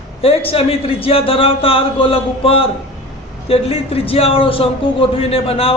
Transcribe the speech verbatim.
એક સેમી ત્રિજ્યા ધરાવતા અર્ધગોલક ઉપર તેટલી ત્રિજ્યાવાળો શંકુ ગોઠવીને બનાવો।